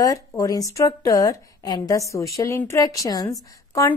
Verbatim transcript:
or instructor and the social interactions